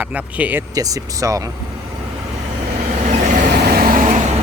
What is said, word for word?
นับ เค เอส เจ็ดสิบสอง